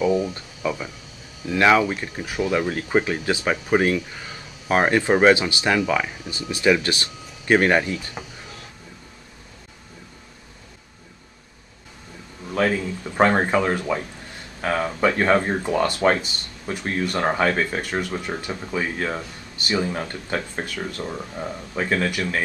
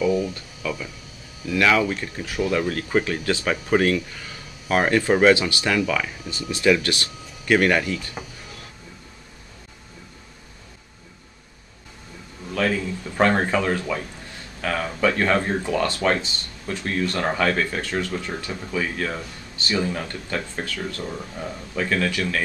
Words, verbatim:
old oven. Now we could control that really quickly just by putting our infrareds on standby instead of just giving that heat. Lighting, the primary color is white, uh, but you have your gloss whites, which we use on our high bay fixtures, which are typically uh, ceiling mounted type fixtures, or uh, like in a gymnasium.